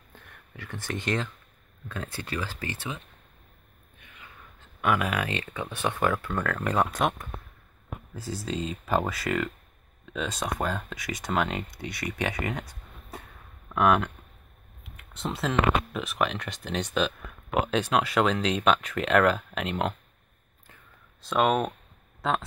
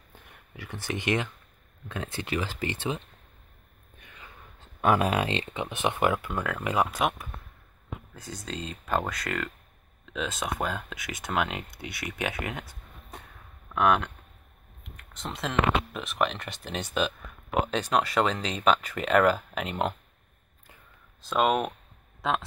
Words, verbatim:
As you can see here, I'm connected U S B to it, and I got the software up and running on my laptop. This is the PowerShoot uh, software that's used to manage these G P S units. And something that's quite interesting is that, but it's not showing the battery error anymore. So that's